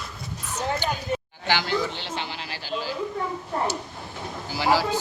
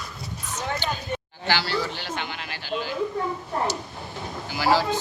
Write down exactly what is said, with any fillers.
आता आम्ही उरलेलं सामान आणायला चाललोय. मनोज